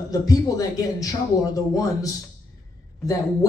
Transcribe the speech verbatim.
The people that get in trouble are the ones that